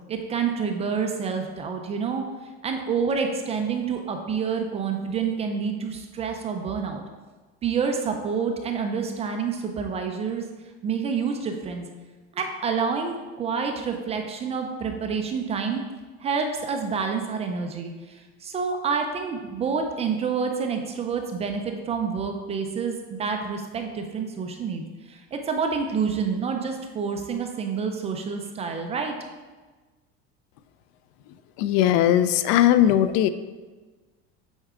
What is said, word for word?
It can trigger self doubt, you know, and overextending to appear confident can lead to stress or burnout. Peer support and understanding supervisors make a huge difference, and allowing quiet reflection or preparation time helps us balance our energy. So, I think both introverts and extroverts benefit from workplaces that respect different social needs. It's about inclusion, not just forcing a single social style, right? Yes, I have noticed.